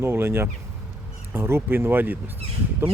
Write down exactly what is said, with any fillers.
встановлення групи інвалідності. Тому